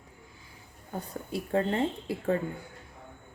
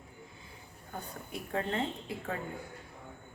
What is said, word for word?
असं इकडनं इकडनं